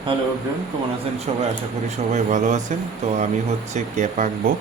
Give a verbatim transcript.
Hello everyone, কেমন আছেন সবাই? আশা করি সবাই ভালো আছেন। তো আমি হচ্ছে ক্যাপ আঁকবো।